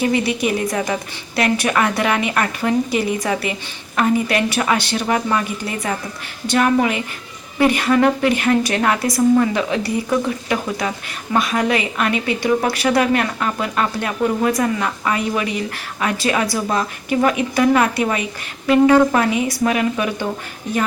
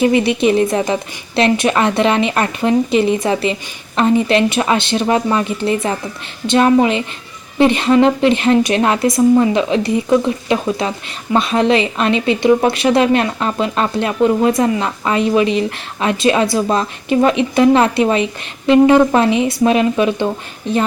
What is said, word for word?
विधी केले जातात, त्यांची आदराने आठवण केली जाते आणि त्यांचे आशीर्वाद मागितले जातात, ज्यामुळे पिढ्यानपिढ्यांचे नातेसंबंध अधिक घट्ट होतात. महालय आणि पितृपक्षादरम्यान आपण आपल्या पूर्वजांना आई वडील, आजी आजोबा किंवा इतर नातेवाईक पिंडरूपाने स्मरण करतो. या